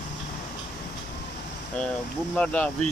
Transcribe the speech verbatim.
Bunlar da